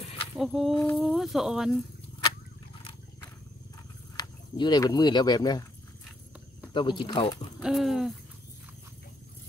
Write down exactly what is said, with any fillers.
โอ้โหสะออนอยู่ในบนมือแล้วแบบเนี้ยต้องไปจิบเขาเออ